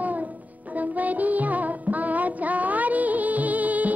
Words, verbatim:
संवरिया आचारी